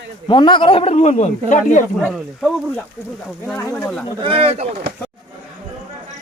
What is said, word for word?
মনা করো এবারে রুল বল সব উপরে যাও উপরে যাও